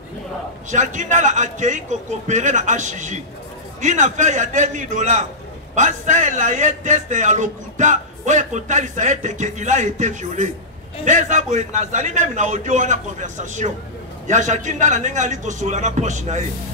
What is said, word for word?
Jackie Nala a coopéré na H J. Une affaire il y a deux mille dollars. Basa il a eu test à l'Okuta. Il a été violé. Les abonnés Nazali même na audio na conversation. Il y a Jackie Nala nenga liko sola na poche na e.